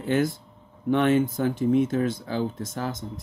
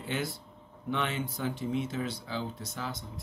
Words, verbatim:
is nine سنتيمتر أو تسعة سنتيمتر.